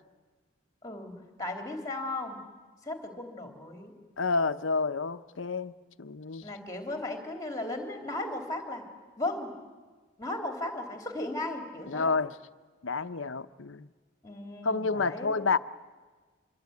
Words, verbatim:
Ừ, tại vì biết sao không? Sếp từ quân đội Ờ rồi, ok. Chủ là kiểu vừa phải cứ như là lính ấy, nói một phát là vâng, nói một phát là phải xuất hiện ngay kiểu thế. Rồi, đã hiểu. Ừ. Ừ, Không nhưng mà đấy. thôi bạn,